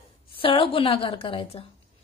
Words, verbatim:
सरळ गुणाकार करायचा.